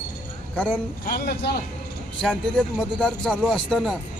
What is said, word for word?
कारण शांततेत मतदार चालू असताना